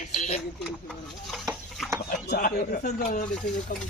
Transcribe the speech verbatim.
Sa